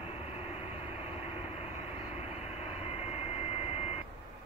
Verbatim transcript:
(no speech)